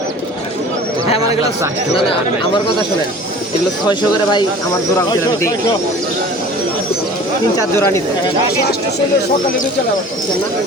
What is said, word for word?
হ্যাঁ মানে এগুলো না না আমার কথা শোনেন, এগুলো ছয়শো করে ভাই আমার জোড়া করে আমি দিই, তিন চার জোড়া নিতে।